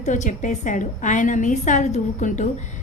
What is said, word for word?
తో చెప్పేశాడు. ఆయన మీసాలు దువ్వుకుంటూ